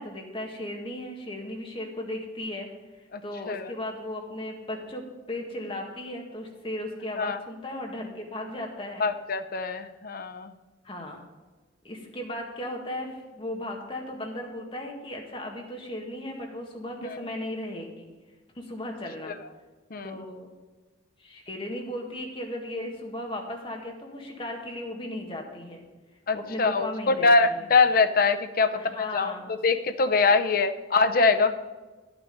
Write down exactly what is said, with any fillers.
तो देखता है शेरनी है, शेरनी भी शेर को देखती है। तो अच्छा। उसके बाद वो अपने बच्चों पे चिल्लाती है तो शेर उसकी आवाज हाँ, सुनता है और डर के भाग जाता है। भाग जाता है। हाँ। हाँ। इसके बाद क्या होता है, वो भागता है तो बंदर बोलता है कि अच्छा अभी तो शेरनी है बट वो सुबह के हम्म। समय नहीं रहेगी, तुम सुबह चलना। अच्छा। तो हम्म। शेरनी बोलती है कि अगर ये सुबह वापस आ गया तो वो शिकार के लिए वो भी नहीं जाती है, वो अपनी अच्छा, गुफा में उसको ही डर रहती है। डर रहता है कि क्या पता मैं जाऊं तो हाँ। देख के तो गया ही है, आ जाएगा।